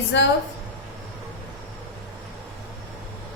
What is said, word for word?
Preserve